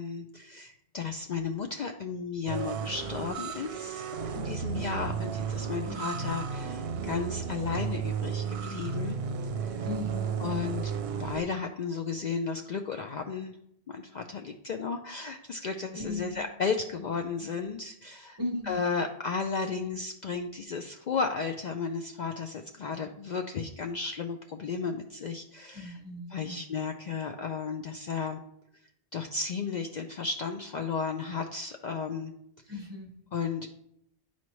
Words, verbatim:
Hm, dass meine Mutter im Januar gestorben ist in diesem Jahr und jetzt ist mein Vater ganz alleine übrig geblieben. Mhm. Und beide hatten so gesehen das Glück oder haben mein Vater lebt ja noch, das Glück, dass sie sehr, Mhm. sehr alt geworden sind. Mhm. Äh, allerdings bringt dieses hohe Alter meines Vaters jetzt grade wirklich ganz schlimme Probleme mit sich, Mhm. weil ich Mhm. merke, ähm, dass er doch ziemlich den Verstand verloren hat, ähm, Mhm. und